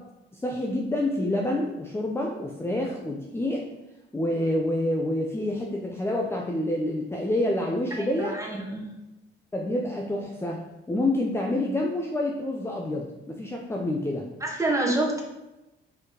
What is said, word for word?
صحي جدا، في لبن وشوربه وفراخ ودقيق وفي حته الحلاوه بتاعت التقليه اللي على الوش دي، فبيبقى تحفه. وممكن تعملي جنبه شويه رز ابيض، مفيش اكتر من كده. بس انا شفت